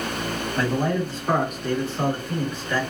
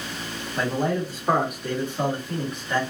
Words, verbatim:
By the light of the sparks, David saw the phoenix stacked